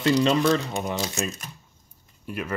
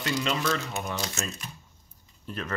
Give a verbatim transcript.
Nothing numbered, although I don't think you get very